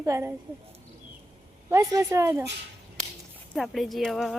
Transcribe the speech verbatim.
કરે છે બસ બસ રહેવા દો આપણે જઈએ હવે